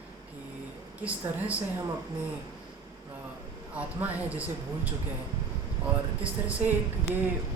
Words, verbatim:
कि किस तरह से हम अपनी आत्मा है जिसे भूल चुके हैं और किस तरह से एक ये